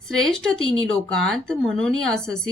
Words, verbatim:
श्रेष्ठ तिन्ही लोकांत म्हणून अससी